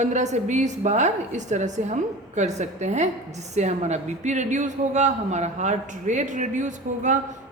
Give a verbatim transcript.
पंद्रह से बीस बार इस तरह से हम कर सकते हैं, जिससे हमारा बीपी रिड्यूस होगा, हमारा हार्ट रेट रिड्यूस होगा